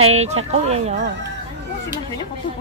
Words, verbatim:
Ay, chakaw yayo.